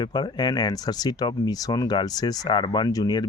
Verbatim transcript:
paper and answer sheet of mission গার্লসেস urban junior